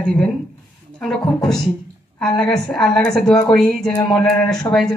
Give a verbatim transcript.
দিবেন আমরা খুব খুশি। আল্লাহর কাছে আল্লাহর কাছে দোয়া করি যেন মওলানারা সবাই